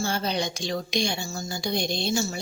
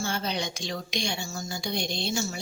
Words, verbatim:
ആ വെള്ളത്തിലോട്ട് ഇറങ്ങുന്നത് വരെ നമ്മൾ